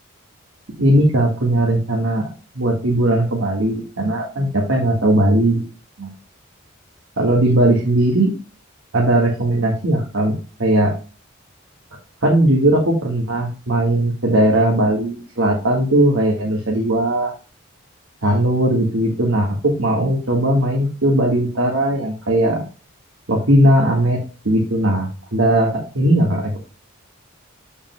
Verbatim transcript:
Ini Kak, punya rencana buat liburan ke Bali, karena kan siapa yang nggak tahu Bali. Nah, kalau di Bali sendiri ada rekomendasi nggak Kak? Kayak kan jujur aku pernah main ke daerah Bali Selatan tuh kayak Nusa Dua, Sanur gitu-gitu. Nah, aku mau coba main ke Bali Utara yang kayak Lovina, Amet gitu. Nah, ada ini nggak Kak?